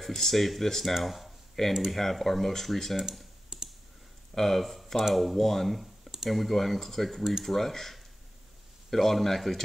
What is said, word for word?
If we save this now, and we have our most recent of file one, and we go ahead and click refresh, it automatically changes.